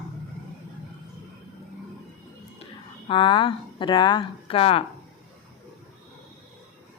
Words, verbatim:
అరక